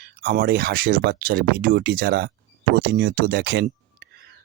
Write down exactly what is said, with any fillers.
আমার এই হাঁসের বাচ্চার ভিডিওটি যারা প্রতিনিয়ত দেখেন